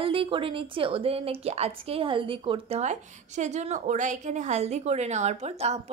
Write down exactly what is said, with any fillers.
हल्दी करे निচ্ছে ওদের নাকি আজকেই हल्दी করতে হয় সেজন্য ওরা এখানে हल्दी করে নেওয়ার পর তারপর